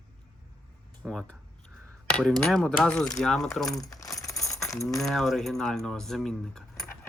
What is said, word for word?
От. Порівняємо одразу з діаметром неоригінального замінника.